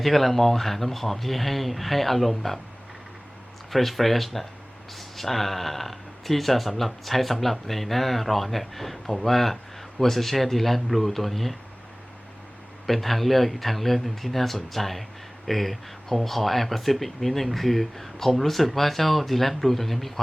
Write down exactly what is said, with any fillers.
ที่กำลังมองหาน้ำหอมที่ให้ให้อารมณ์แบบ fresh fresh นะอ่าที่จะสำหรับใช้สำหรับในหน้าร้อนเนี่ยผมว่า Versace Dylan Blue ตัวนี้เป็นทางเลือกอีกทางเลือกหนึ่งที่น่าสนใจเออผมขอแอบกระซิบอีกนิดนึงคือผมรู้สึกว่าเจ้า Dylan Blue ตัวนี้มีความ